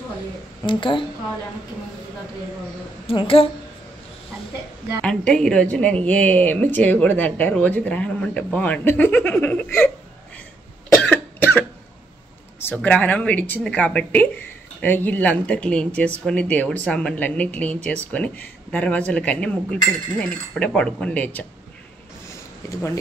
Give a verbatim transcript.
ఇంకా ఇంకా అంటే ఈరోజు నేను ఏమి చేయకూడదంట, రోజు గ్రహణం ఉంటే బాగుంటుంది. సో గ్రహణం విడిచింది కాబట్టి ఇల్లంతా క్లీన్ చేసుకొని దేవుడి సామాన్లన్నీ క్లీన్ చేసుకొని దర్వాజాలకు అన్నీ ముగ్గులు పెడుతుంది. నేను ఇప్పుడే పడుకొని లేచా. ఇదిగోండి